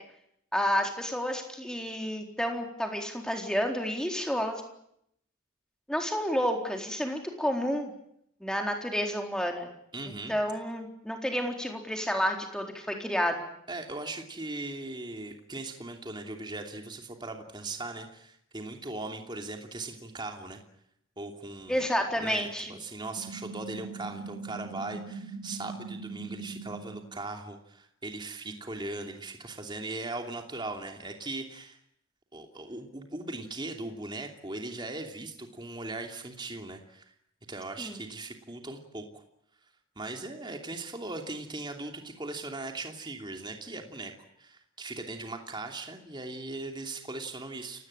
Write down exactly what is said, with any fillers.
As pessoas que estão talvez fantasiando isso, elas não são loucas, isso é muito comum na natureza humana. Uhum. Então, não teria motivo para esse alarde todo que foi criado. É, eu acho que, que nem você comentou, né, de objetos, se você for parar pra pensar, né, tem muito homem, por exemplo, que é assim com carro, né, ou com, né, tipo Exatamente. assim, nossa, o xodó dele é o carro, então o cara vai, sábado e domingo ele fica lavando o carro, ele fica olhando, ele fica fazendo, e é algo natural, né, é que o, o, o, o brinquedo, o boneco, ele já é visto com um olhar infantil, né, então eu acho que Sim. dificulta um pouco. Mas é, é que nem você falou, tem, tem adulto que coleciona action figures, né? Que é boneco. Que fica dentro de uma caixa e aí eles colecionam isso.